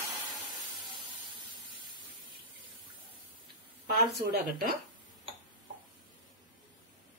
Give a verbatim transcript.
പാൽ ചൂടാകട്ടെ.